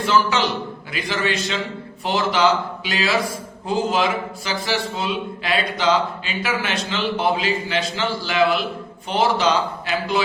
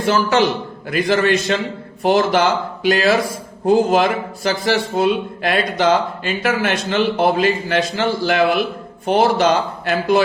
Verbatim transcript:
horizontal reservation for the players who were successful at the international oblique national level for the employees.